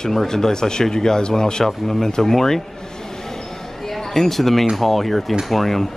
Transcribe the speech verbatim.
merchandise I showed you guys when I was shopping Memento Mori into the main hall here at the Emporium.